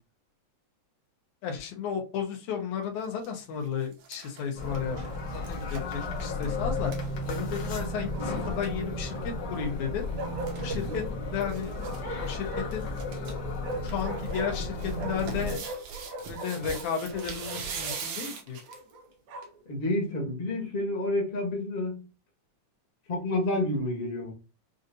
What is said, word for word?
Ya şimdi o pozisyonlardan zaten sınırlı kişi sayısı var yani. Zaten gidebilecek kişi sayısı az da. Benim dediğim sen sıfırdan yeni bir şirket kurayım dedi. Bu şirket yani o şirketin şu anki diğer şirketlerle rekabet edebilmesi mümkün değil ki. E değil tabii. Bir de şöyle o rekabeti çok nazar gibi geliyor bu.